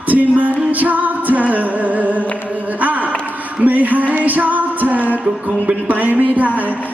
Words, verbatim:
ที่มันชอบเธออ่ะไม่ให้ชอบเธอก็คงเป็นไปไม่ได้